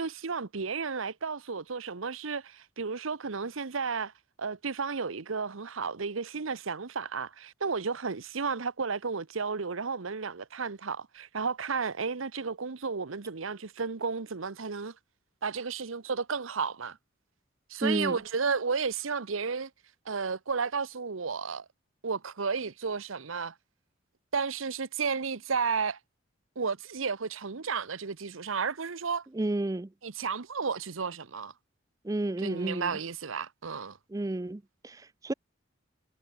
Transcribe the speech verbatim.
又希望别人来告诉我做什么，是比如说可能现在呃对方有一个很好的一个新的想法，那我就很希望他过来跟我交流，然后我们两个探讨，然后看哎那这个工作我们怎么样去分工，怎么才能把这个事情做得更好嘛。所以我嗯觉得我也希望别人呃过来告诉我我可以做什么，但是是建立在我自己也会成长的这个基础上，而不是说嗯你强迫我去做什么。嗯对，你明白我嗯意思吧？嗯。嗯。